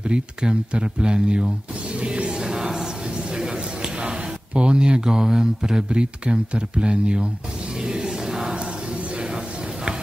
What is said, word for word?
britkem trpljenju, po njegovem prebritkem trpljenju,